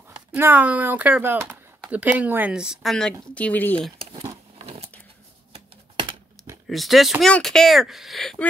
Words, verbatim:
No, I don't care about the penguins and the D V D. There's this. We don't care. We